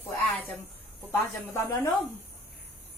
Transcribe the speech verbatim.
của ai chấm của ba chấm ba ba nôm